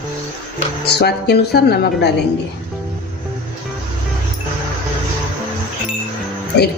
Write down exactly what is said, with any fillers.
स्वाद के अनुसार नमक डालेंगे। एक